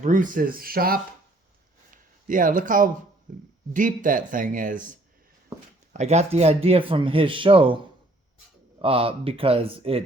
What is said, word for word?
Bruce's shop. Yeah, look how deep that thing is. I got the idea from his show uh, because it